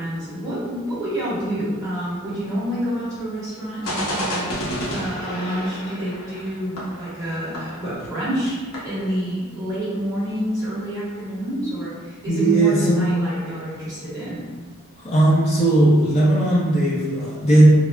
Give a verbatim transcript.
What, what would y'all do? Um, would you normally go out to a restaurant and uh, a lunch? Do they do like a what brunch in the late mornings, early afternoons, or is it more yes. the nightlife you're interested in? Um, so Lebanon, they've uh, they